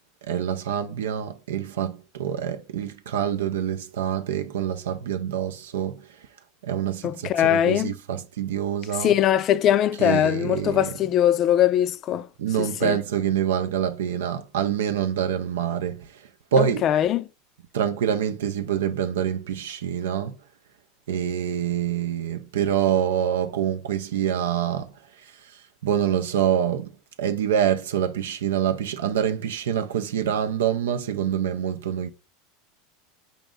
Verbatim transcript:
È la sabbia e il fatto è il caldo dell'estate con la sabbia addosso, è una Ok. sensazione così Sì, fastidiosa no, effettivamente è molto che fastidioso, lo capisco. Sì, non sì. penso che ne valga la pena, almeno andare al mare. Ok. Poi tranquillamente si potrebbe andare in piscina, e... però comunque sia, boh, non lo so, è diverso la piscina, la pisc- andare in piscina così random secondo me è molto noioso.